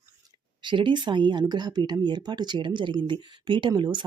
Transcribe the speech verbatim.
షిరిడీ సాయి అనుగ్రహ పీఠం ఏర్పాటు చేయడం జరిగింది. పీఠములో